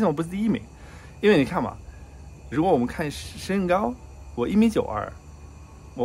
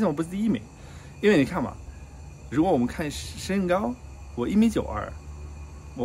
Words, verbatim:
什么不是第一名？因为你看嘛，如果我们看身高，我一米九二。